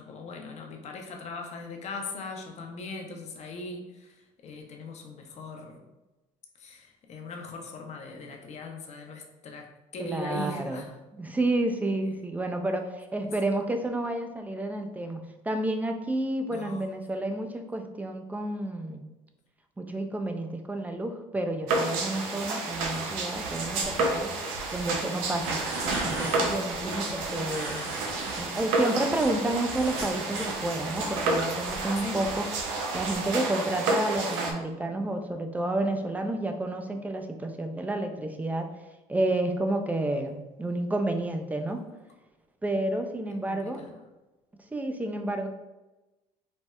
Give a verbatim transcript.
como, bueno, no, mi pareja trabaja desde casa, yo también, entonces ahí eh, tenemos un mejor, eh, una mejor forma de, de la crianza de nuestra querida Claro. hija. Sí, sí, sí. Bueno, pero esperemos que eso no vaya a salir en el tema. También aquí, bueno, en No, Venezuela hay mucha cuestión con muchos inconvenientes con la luz, pero yo estoy en una zona, en una ciudad, estoy en una capital, donde eso no pasa. Entonces yo me fijo porque eh, siempre preguntan eso de los países de afuera, ¿no? Porque ya conocen un poco, la gente que contrata a latinoamericanos o sobre todo a venezolanos ya conocen que la situación de la electricidad eh, es como que un inconveniente, ¿no? Pero sin es embargo, complicado. sí, sin embargo.